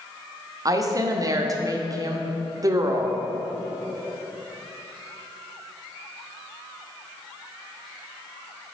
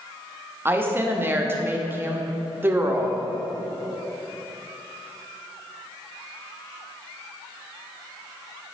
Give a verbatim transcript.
I sent him there to make him thorough.